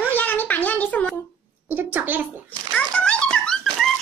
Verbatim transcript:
यार आम्ही पाणी आणली समोर इथे चॉकलेट असते.